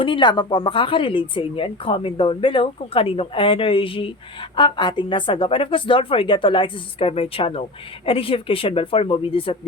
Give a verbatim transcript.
Kunin lamang po makaka-relate sa inyo and comment down below kung kaninong energy ang ating nasagap. And of course, don't forget to like and subscribe my channel and hit notification bell for more videos at